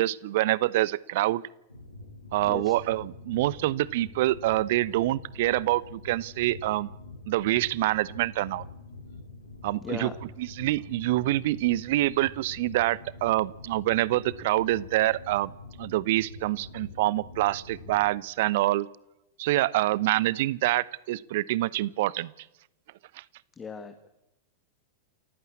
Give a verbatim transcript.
just whenever there's a crowd, uh, Yes. wha- uh, most of the people uh, they don't care about, you can say, um, the waste management and all. Um, you Yeah. could easily you will be easily able to see that uh, uh, whenever the crowd is there, uh, the waste comes in form of plastic bags and all. So yeah, uh, managing that is pretty much important. Yeah.